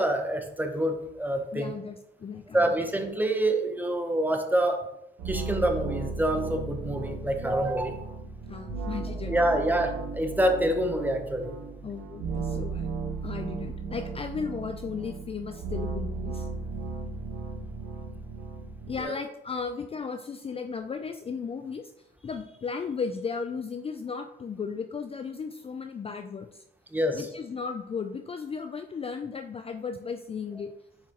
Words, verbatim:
Uh, it's a good uh, Yeah, thing. that's like Uh, recently, you watched the Kishkinda movie. It's also good movie, like horror movie. uh, I didn't. Yeah, yeah. It's the Telugu movie actually. Oh, so I, I didn't. Like I will watch only famous Telugu movies. Yeah, Yeah. like uh, we can also see like nowadays in movies, the language they are using is not too good because they are using so many bad words, which Yes. is not good because we are going to learn that bad words by seeing it.